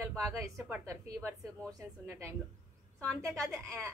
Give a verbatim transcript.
బాగా ఇష్టపడతారు fevers motions ఉన్న టైంలో. సో అంతేకాదు